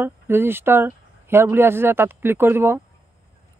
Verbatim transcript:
Register hair বুলি আছে যে তাত ক্লিক কৰি দিব।